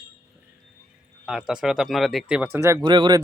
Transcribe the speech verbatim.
আর তাছাড়া তো আপনারা দেখতেই পাচ্ছেন যে ঘুরে ঘুরে